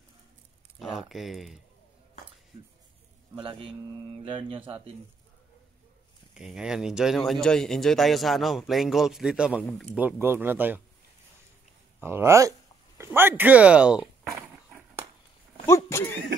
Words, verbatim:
Kaya, okay. Malaking learn yun sa atin. Okay, ngayon enjoy no, enjoy, enjoy tayo sa ano, playing golf dito, mag-golf golf na tayo. All right. Michael.